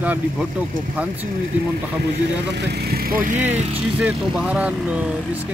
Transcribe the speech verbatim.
गांधी भुट्टो को फांसी हुई थी मुंतखब वज़ीर-ए-आज़म पे। तो ये चीज़ें तो बहरहाल इसके